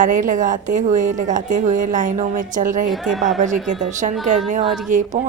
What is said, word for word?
नारे लगाते हुए लगाते हुए लाइनों में चल रहे थे बाबा जी के दर्शन करने। और ये पहुंच